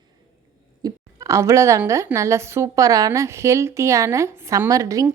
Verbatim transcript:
இப் அவ்வளோதாங்க, நல்ல சூப்பரான ஹெல்த்தியான சம்மர் ட்ரிங்க்